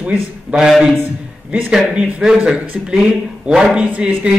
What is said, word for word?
with diabetes. This can be further explained why P C S K